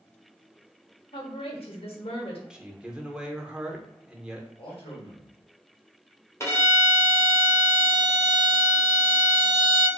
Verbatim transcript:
How great is this mermaid? She had given away her heart, and yet... Autumn!